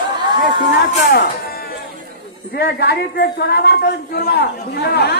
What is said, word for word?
যে গাড়িতে চড়াবা তো চড়বা বুঝলো।